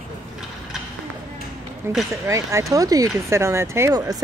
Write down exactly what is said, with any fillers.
You can sit right. I told you you could sit on that table.